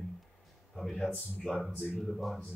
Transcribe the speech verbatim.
habe ich Herz und Leib und Seele dabei.